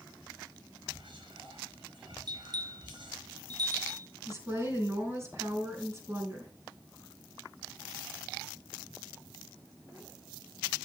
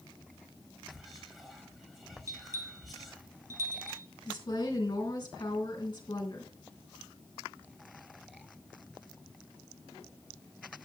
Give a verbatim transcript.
Displayed enormous power and splendor.